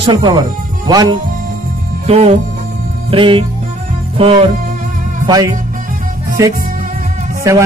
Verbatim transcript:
power. One, two, three, four, five, six, seven.